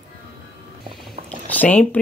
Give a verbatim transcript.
Sempre